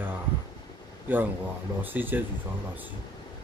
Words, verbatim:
呀，有人話羅斯遮住咗羅斯。